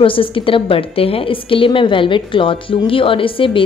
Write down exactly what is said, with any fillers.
Process की तरफ बढ़ते हैं। इसके लिए मैं वेलवेट क्लॉथ लूँगी और इसे